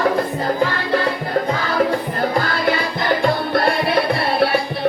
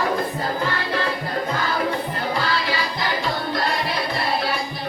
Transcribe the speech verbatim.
उत्सवाला गाव सवाऱ्याचा डोंगर दऱ्यात